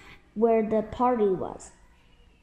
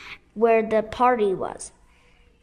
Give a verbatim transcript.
where the party was.